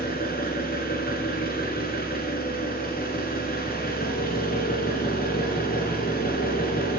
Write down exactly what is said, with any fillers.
(no speech)